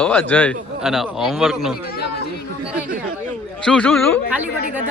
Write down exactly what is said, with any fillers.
જય અને હોમવર્ક નું શું શું શું